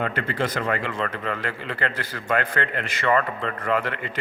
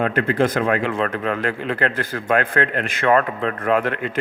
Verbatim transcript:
uh, typical cervical vertebra. Look, look at this, is bifid and short, but rather it is